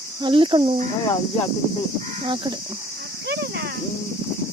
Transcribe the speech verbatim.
ಅಲ್ಲಿ ಕಣ್ಣು ಆ ಕಡೆ